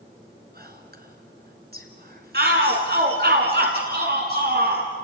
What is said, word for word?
Ow! Ow! Ow! Ow! Ow! Ow!